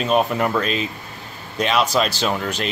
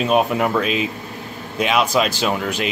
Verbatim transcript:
off of number eight, the outside cylinders, eight